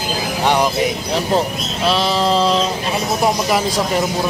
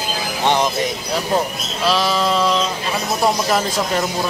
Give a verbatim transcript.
Ah, okay. Ayan po. Ah, nakalimutan ko magkano isang pero mura